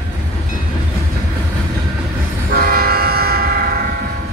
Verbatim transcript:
(no speech)